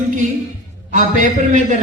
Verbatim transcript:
ఆ పేపర్ మీద